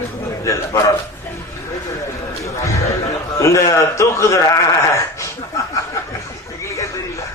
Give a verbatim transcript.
இந்த தூக்குதுடா